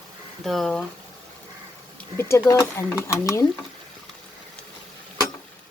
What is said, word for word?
the bitter gourd and the onion.